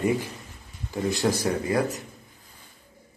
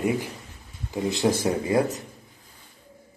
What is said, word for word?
Televizjon serviet.